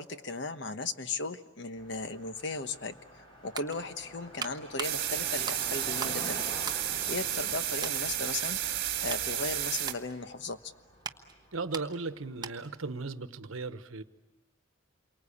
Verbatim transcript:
حضرت اجتماع مع ناس من الشغل من المنوفية وسوهاج، وكل واحد فيهم كان عنده طريقة مختلفة للاحتفال بالمولد النبوي. ايه أكتر بقى طريقة مناسبة مثلا آه، تتغير مثلا ما بين المحافظات؟ أقدر أقول لك إن أكتر مناسبة بتتغيّر في